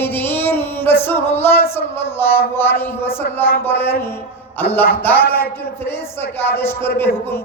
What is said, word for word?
দিন রাসূলুল্লাহ সাল্লাল্লাহু আলাইহি ওয়াসাল্লাম বলেন, আল্লাহ তাআলা একজন ফেরেশতাকে আদেশ করবে, হুকুম